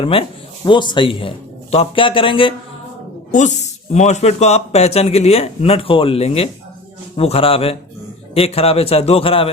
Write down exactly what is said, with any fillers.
में वो सही है। तो आप क्या करेंगे, उस मॉस्फेट को आप पहचान के लिए नट खोल लेंगे, वो खराब है, एक खराब है चाहे दो खराब है।